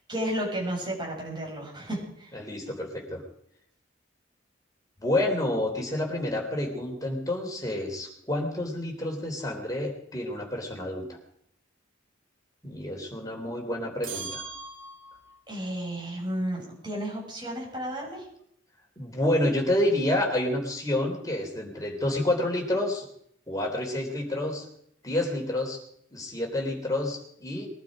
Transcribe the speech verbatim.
¿Qué es lo que no sé para aprenderlo? Listo, perfecto. Bueno, dice la primera pregunta entonces, ¿cuántos litros de sangre tiene una persona adulta? Y es una muy buena pregunta. Eh, ¿Tienes opciones para darme? Bueno, yo te diría, hay una opción que es de entre dos y cuatro litros, cuatro y seis litros, diez litros, siete litros y